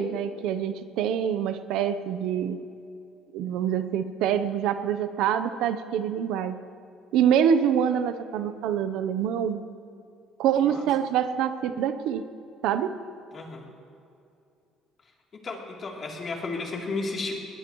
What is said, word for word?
né, que a gente tem uma espécie de, vamos dizer assim, cérebro já projetado para adquirir linguagem. E menos de um ano ela já estava falando alemão como se ela tivesse nascido daqui, sabe? Uhum. Então, então, assim, minha família sempre me insistiu